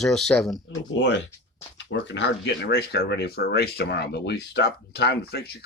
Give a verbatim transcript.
oh seven. Oh boy, working hard getting the race car ready for a race tomorrow, but we stopped in time to fix your